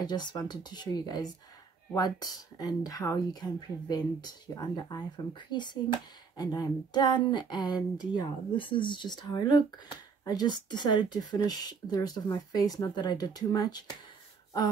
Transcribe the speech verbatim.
I just wanted to show you guys what and how you can prevent your under eye from creasing, and I'm done. And yeah, this is just how I look. I just decided to finish the rest of my face, not that I did too much.